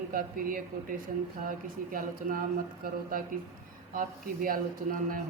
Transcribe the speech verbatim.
उनका प्रिय कोटेशन था, किसी की आलोचना मत करो ताकि आपकी भी आलोचना न हो।